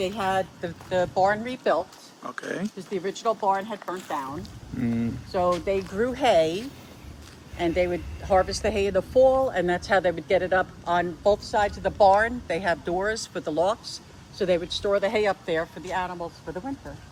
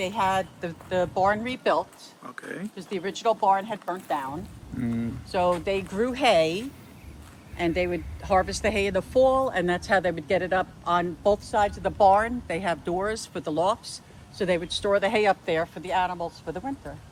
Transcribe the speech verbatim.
They had the, the barn rebuilt. Okay. Because the original barn had burnt down. Mm. So they grew hay, and they would harvest the hay in the fall, and that's how they would get it up on both sides of the barn. They have doors for the lofts, so they would store the hay up there for the animals for the winter.